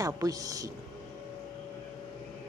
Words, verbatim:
到不行。